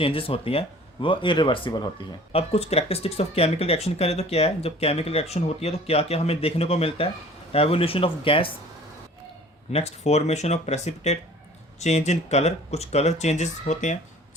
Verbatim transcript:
Changes होती हैं वो इरिवर्सिबल होती है। अब कुछ कैरेक्टरिस्टिक्स ऑफ केमिकल रिएक्शन करें तो क्या है, जब केमिकल रिएक्शन होती है तो क्या क्या हमें देखने को मिलता है। Evolution of gas, next formation of precipitate, change in colour, कुछ कलर चेंजेस होते हैं,